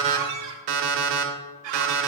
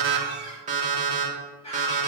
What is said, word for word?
(no speech)